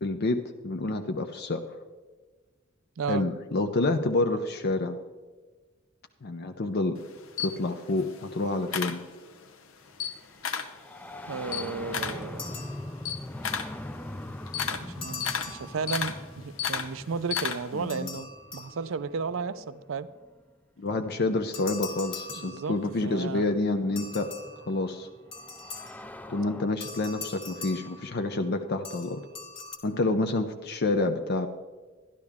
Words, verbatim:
في البيت بنقول هتبقى في السقف. اه. حلو، لو طلعت بره في الشارع يعني هتفضل تطلع فوق، هتروح على فين؟ آه، فعلا يعني مش مدرك الموضوع لانه ما حصلش قبل كده ولا هيحصل، فاهم؟ الواحد مش هيقدر يستوعبها خالص. بس انت طول بالظبط. مفيش جاذبية هي دي يعني انت خلاص طول ما انت ماشي تلاقي نفسك مفيش مفيش حاجة شدك تحت على الأرض. انت لو مثلا في الشارع بتاع